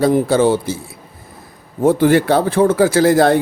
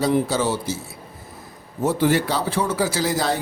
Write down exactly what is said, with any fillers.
करोति, वो तुझे कब छोड़कर चले जाएगी।